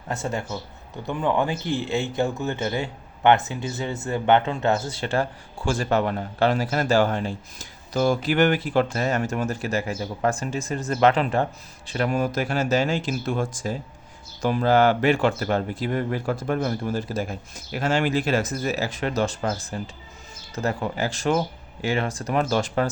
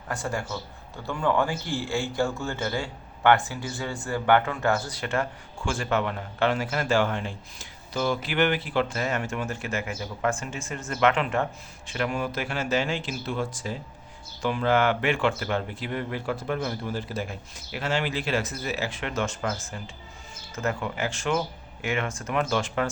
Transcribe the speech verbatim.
আচ্ছা দেখো, তো তোমরা অনেকেই এই ক্যালকুলেটরে পার্সেন্টেজের যে বাটনটা আছে সেটা খুঁজে পাবা না, কারণ এখানে দেওয়া হয় নাই। তো কিভাবে কি করতে হয় আমি তোমাদেরকে দেখাই। দেখো, পার্সেন্টেজের যে বাটনটা সেটা মূলত এখানে দেয় নাই, কিন্তু হচ্ছে তোমরা বের করতে পারবে। কীভাবে বের করতে পারবে আমি তোমাদেরকে দেখাই। এখানে আমি লিখে রাখছি যে একশো এর দশ পার্সেন্ট। তো দেখো, একশো এর হচ্ছে তোমার দশ পার্সেন্ট